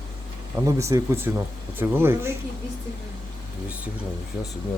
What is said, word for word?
Анубіси яку ціну? Оце великий? Великий двісті гривень. двісті гривень. Я сьогодні